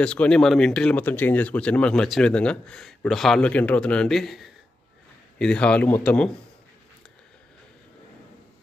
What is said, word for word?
చేసుకొని మనం ఇంటీరియర్ మొత్తం చేంజ్ చేసుకోవచ్చండి మనకు నచ్చిన విధంగా. ఇప్పుడు హాల్లోకి ఎంటర్ అవుతున్నానండి. ఇది హాలు మొత్తము.